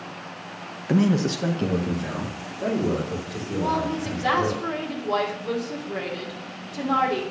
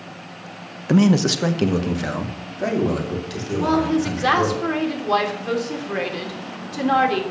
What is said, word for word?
The man is a striking-looking fellow, very well equipped to deal with While his unexasperated wife vociferated, Thenardier